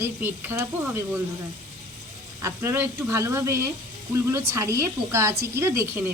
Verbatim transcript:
এই পেট খারাপও হবে বন্ধুরা। আপনারাও একটু ভালোভাবে কুলগুলো ছাড়িয়ে পোকা আছে কিনা দেখে নেবেন।